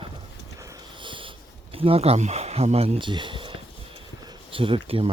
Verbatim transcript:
나감 하만지 저렇게 막